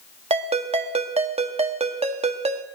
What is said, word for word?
(no speech)